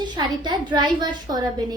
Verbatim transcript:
শাড়িটা dry wash করাবেন।